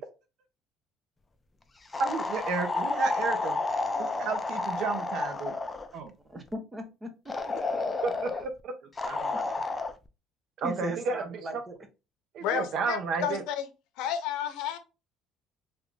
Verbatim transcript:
We're Erica. We're not Erica. We're housekeeping dramatizers. Oh. Okay, we gotta be like it. Well, sound like it. Say, hey, Al, hey.